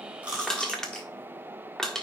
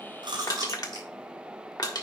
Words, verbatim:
(no speech)